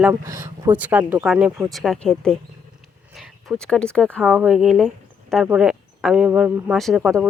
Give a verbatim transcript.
এলাম ফুচকার দোকানে ফুচকা খেতে। ফুচকা টুচকা খাওয়া হয়ে গেলে তারপরে আমি আবার মার সাথে কথা বল